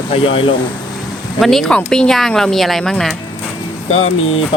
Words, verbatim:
ทยอยลงวันนี้ของปิ้งย่างเรามีอะไรบ้างนะก็มี